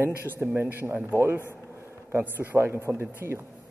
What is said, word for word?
Mensch ist dem Menschen ein Wolf, ganz zu schweigen von den Tieren.